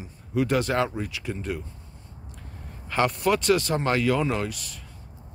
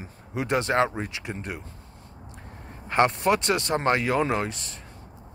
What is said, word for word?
who does outreach can do. Hafotzas hamayonos